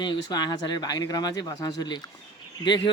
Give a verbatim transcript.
उसको आँखा चलेर भाग्ने क्रममा चाहिँ भष्मासुरले देख्यो